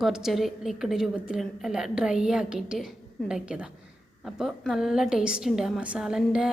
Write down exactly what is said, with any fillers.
കുറച്ചൊരു ലിക്വിഡ് രൂപത്തിൽ അല്ല ഡ്രൈ ആക്കിയിട്ട് ഉണ്ടാക്കിയതാണ്. അപ്പോൾ നല്ല ടേസ്റ്റ് ഉണ്ട്. ആ മസാലൻ്റെ